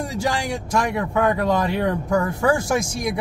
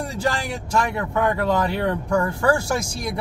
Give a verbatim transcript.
I'm enjoying it, Tiger Park a lot here in Perth. First I see a guy